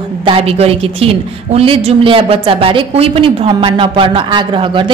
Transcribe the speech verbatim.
दाबी गरेकी थिइन्। उनले जुम्ल्याहा बच्चाबारे कोही पनि भ्रममा नपर्न आग्रह गर्दै